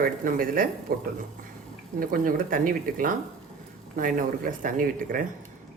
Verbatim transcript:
எடுத்து நம்ம இதில் போட்டுடணும். இன்னும் கொஞ்சம் கூட தண்ணி விட்டுக்கலாம். நான் இன்னும் ஒரு கிளாஸ் தண்ணி விட்டுக்கிறேன்.